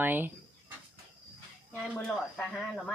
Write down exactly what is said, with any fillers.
ยายมือหลอดตาห้าหรอ